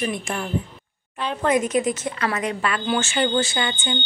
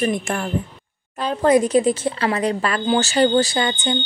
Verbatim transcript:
নিতে হবে। তারপর এদিকে দেখি আমাদের বাঘ মশাই বসে আছেন।